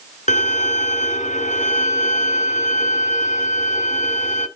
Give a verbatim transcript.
(no speech)